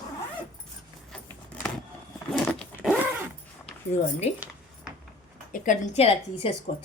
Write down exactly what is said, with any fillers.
ఇదిగోండి ఇక్కడ నుంచి ఇలా తీసేసుకోవచ్చు